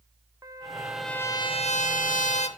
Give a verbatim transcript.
(no speech)